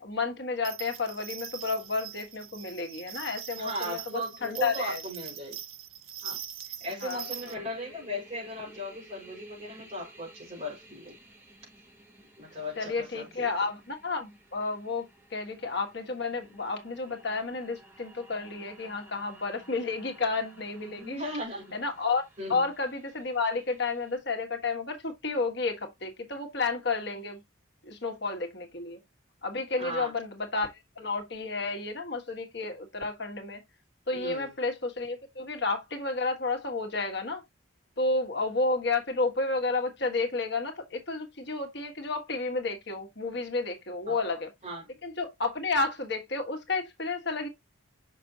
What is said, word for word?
Month में जाते हैं फरवरी में तो बर्फ देखने को मिलेगी, है ना। ऐसे मौसम हाँ, में तो बस ठंडा तो आपको मिल जाएगी। हाँ, ऐसे हाँ, मौसम में ठंडा रहेगा। वैसे अगर आप जाओगे फरवरी वगैरह में तो आपको अच्छे से बर्फ मिलेगी। मतलब चलिए ठीक है। आप ना वो कह रही कि आपने जो मैंने आपने जो बताया मैंने लिस्टिंग तो कर ली है कि हाँ कहाँ बर्फ मिलेगी कहाँ नहीं मिलेगी, है ना। और और कभी जैसे दिवाली के टाइम या दशहरे का टाइम अगर छुट्टी होगी एक हफ्ते की तो वो प्लान कर लेंगे स्नोफॉल देखने के लिए। अभी के लिए जो आप बता रहे नौटी है ये ना मसूरी के उत्तराखंड में, तो ये मैं प्लेस सोच रही हूँ क्योंकि राफ्टिंग वगैरह थोड़ा सा हो जाएगा ना, तो वो हो गया। फिर रोपवे वगैरह बच्चा देख लेगा ना। तो एक तो जो चीजें होती है कि जो आप टीवी में देखे हो मूवीज में देखे हो वो अलग है, लेकिन जो अपने आंख से देखते हो उसका एक्सपीरियंस अलग